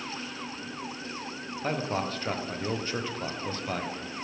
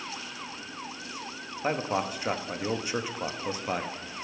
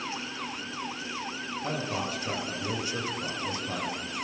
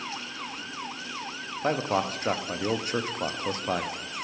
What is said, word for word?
Five o'clock struck by the old church clock close by.